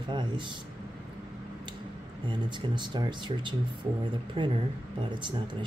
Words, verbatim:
device, and it's going to start searching for the printer, but it's not going to